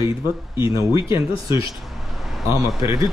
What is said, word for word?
идват и на уикенда също. Ама преди